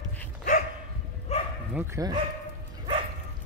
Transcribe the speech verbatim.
Okay.